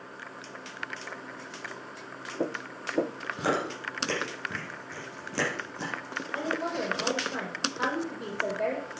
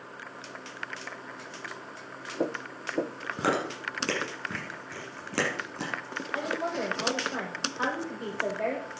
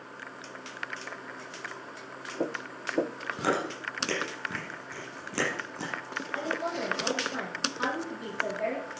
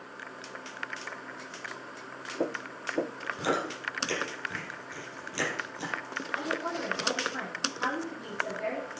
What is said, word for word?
And it wasn't most times. Having to be so very